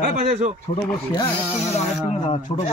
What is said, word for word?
ছোট বসছি, হ্যাঁ ছোট